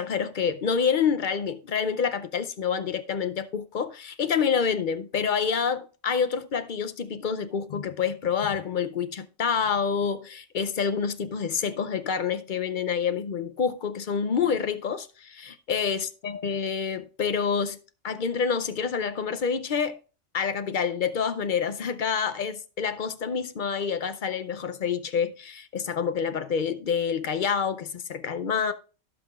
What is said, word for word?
extranjeros que no vienen real, realmente a la capital, sino van directamente a Cusco y también lo venden, pero allá hay otros platillos típicos de Cusco que puedes probar, como el cuy chactao, este, algunos tipos de secos de carnes que venden allá mismo en Cusco, que son muy ricos. Este, pero s- aquí entre nos, si quieres hablar comer ceviche, a la capital, de todas maneras. Acá es la costa misma y acá sale el mejor ceviche. Está como que en la parte de- del Callao, que está cerca al mar.